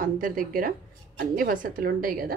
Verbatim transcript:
అందరి దగ్గర అన్ని వసతులు ఉంటాయి కదా,